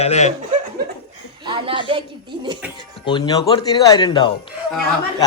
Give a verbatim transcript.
കുഞ്ഞോക്ക് കൊടുത്തിന് കാര്യം ഉണ്ടാവും.